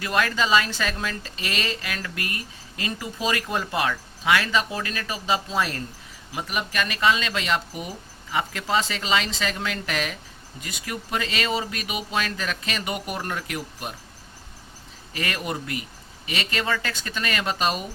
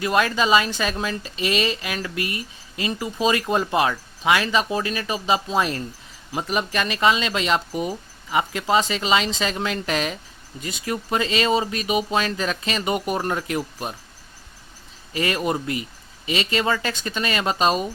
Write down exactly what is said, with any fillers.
Divide the line segment A and B into four equal part. Find the coordinate of the point. मतलब क्या निकालने भाई आपको, आपके पास एक लाइन सेगमेंट है जिसके ऊपर A और B दो पॉइंट दे रखे हैं, दो कॉर्नर के ऊपर A और B। A के वर्टेक्स कितने हैं बताओ,